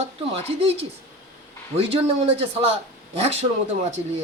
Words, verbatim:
মাত্র মাছি দিয়েছিস, ওই জন্য মনে হচ্ছে শালা একশোর মতো মাছি নিয়ে